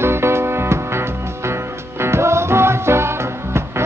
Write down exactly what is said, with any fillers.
(no speech)